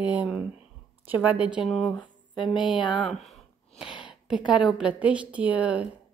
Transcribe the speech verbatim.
ceva de genul femeia pe care o plătești